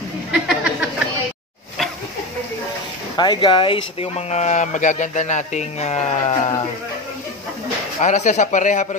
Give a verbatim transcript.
Hi guys, ito yung mga magaganda nating uh, aras sa pareha pero